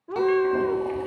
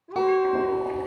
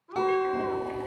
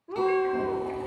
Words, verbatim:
(no speech)